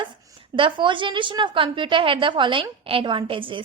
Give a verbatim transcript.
The fourth generation of computer had the following advantages.